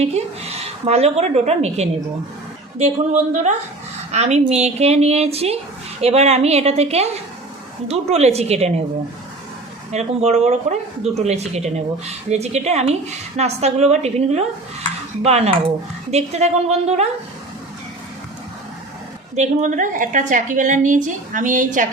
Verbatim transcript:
মেখে ভালো করে ডোটা মেখে নেব। দেখুন বন্ধুরা, আমি মেখে নিয়েছি। এবার আমি এটা থেকে দুটো লেচি কেটে নেব, এরকম বড় বড় করে দুটো লেচি কেটে নেব। লেচি কেটে আমি নাস্তাগুলো বা টিফিনগুলো বানাবো। দেখতে থাকুন বন্ধুরা। দেখুন বন্ধুরা, একটা চাকি বেলনা নিয়েছি। আমি এই চাকি